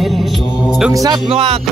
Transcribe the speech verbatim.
Đường sắt Noa